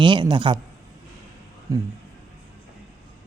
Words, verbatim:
นี้นะครับ